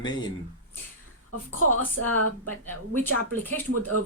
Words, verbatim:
main. Of course, uh, but uh, which application would a